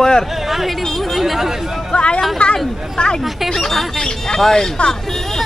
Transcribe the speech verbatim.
Yaar. I'm really moving now. But I am fine. Fine. I am fine. Fine.